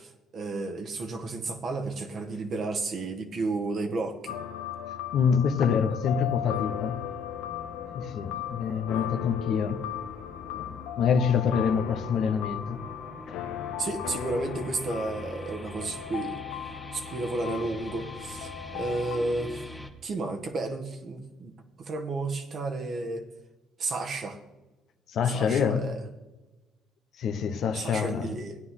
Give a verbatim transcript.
eh, il suo gioco senza palla per cercare di liberarsi di più dai blocchi. Mm, questo è vero, fa sempre un po' fatica. Sì, sì, eh, l'ho notato anch'io. Magari ci lavoreremo al prossimo allenamento. Sì, sicuramente questa è una cosa su cui, su cui lavorare a lungo. Eh, chi manca? Beh, non- potremmo citare Sasha. Sasha, Sasha vero? è, Sì, sì, Sasha è Sasha. lì.